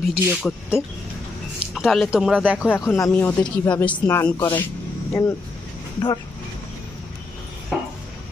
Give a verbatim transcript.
Video করতে। তাহলে তোমরা দেখো এখন আমি ওদের কিভাবে স্নান করাই। ধর